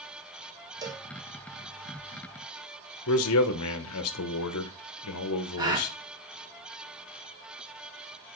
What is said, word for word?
Where's the other man? Asked the warder in a low voice.